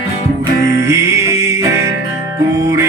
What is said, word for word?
purihin, purihin